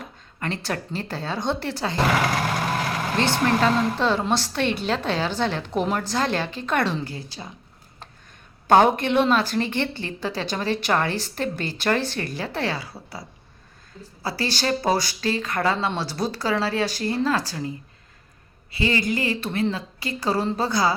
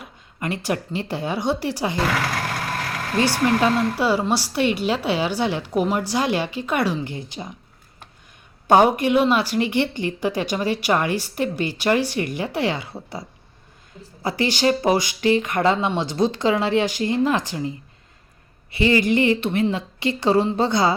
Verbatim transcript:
आणि चटणी तयार होतेच आहे. वीस मिनटानंतर मस्त इडल्या तयार झाल्यात. कोमट झाल्या की काढून घ्यायच्या. पाव किलो नाचणी घेतली तर त्याच्यामध्ये चाळीस ते बेचाळीस इडल्या तयार होतात. अतिशय पौष्टिक, हाडांना मजबूत करणारी अशी ही नाचणी. ही इडली तुम्ही नक्की करून बघा.